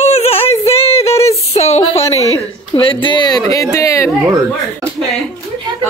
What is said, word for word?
was I say? That is so but funny. It, it did. It did. It worked. Okay.